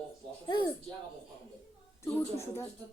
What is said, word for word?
Dur şurada.